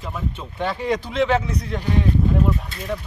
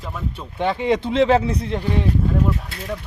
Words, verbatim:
মানে চোখ তাকে তুলে ব্যাগ নিছিস রে? আরে মোর ভাগ্যটা